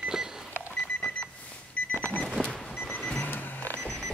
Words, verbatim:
(no speech)